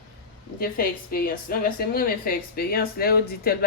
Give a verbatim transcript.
Je fais expérience. Non, parce que moi, je fais expérience. Là, on dit tel